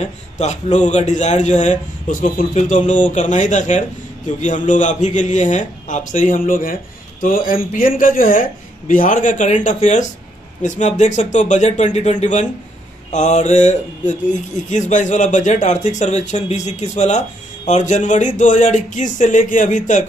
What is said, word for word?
तो आप लोगों का डिजायर जो है उसको फुलफिल तो हम लोगों को करना ही था, खैर क्योंकि हम लोग आप ही के लिए हैं, आपसे ही हम लोग हैं। तो एमपीएन का जो है बिहार का करंट अफेयर्स, इसमें आप देख सकते हो बजट ट्वेंटी ट्वेंटी वन और इक्कीस बाईस वाला बजट, आर्थिक सर्वेक्षण बीस इक्कीस वाला, और जनवरी दो हज़ार इक्कीस से लेके अभी तक